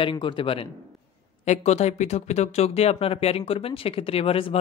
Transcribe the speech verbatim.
Pairing করতে পারেন। এক কথায় পৃথক পৃথক চোখ দিয়ে আপনারা পেয়ারিং করবেন, সেক্ষেত্রে এভারেজ